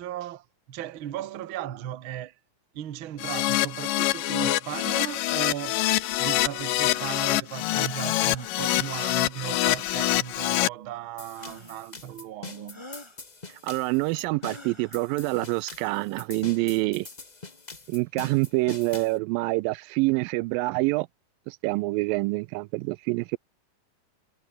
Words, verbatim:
Cioè, il vostro viaggio è incentrato soprattutto sulla Spagna o vi state spostando e partendo da un altro luogo? Allora, noi siamo partiti proprio dalla Toscana, quindi in camper ormai da fine febbraio, stiamo vivendo in camper da fine febbraio.